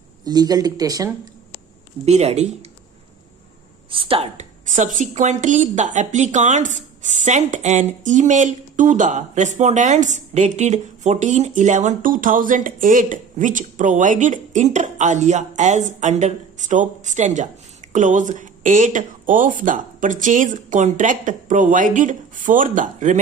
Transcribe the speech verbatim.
Legal dictation. Be ready. Start. Subsequently, the applicants sent an email to the respondents dated fourteen eleven two thousand eight which provided inter alia as under stop stanza. Clause eight of the purchase contract provided for the